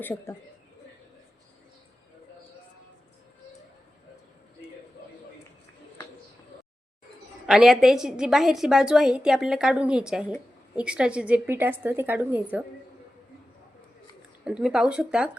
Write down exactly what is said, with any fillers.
शकता. आणि आता याची जी बाहेरची बाजू आहे ती आपल्याला काढून घ्यायची आहे. एक्स्ट्राचे जे पीठ असतं ते काढून घ्यायचं. आणि तुम्ही पाहू शकता